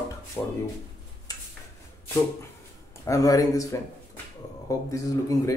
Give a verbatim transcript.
for you. So I am wearing this frame. Uh, hope this is looking great.